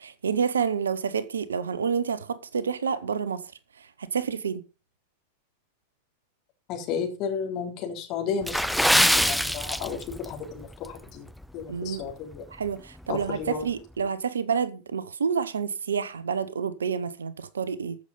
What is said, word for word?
يعني انت مثلا لو سافرتي، لو هنقول ان انت هتخططي الرحله بره مصر، هتسافري فين؟ هسافر ممكن السعودية مثلا، أو أشوف الحاجات المفتوحة جديد هنا في مم. السعودية حلوة. طب أو لو في الرياض. هتسافري لو هتسافري بلد مخصوص عشان السياحة، بلد أوروبية مثلا، تختاري ايه؟